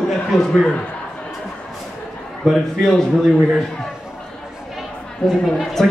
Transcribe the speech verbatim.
That feels weird. But it feels really weird. It's like